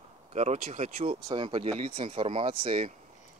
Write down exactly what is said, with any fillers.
Короче, хочу с вами поделиться информацией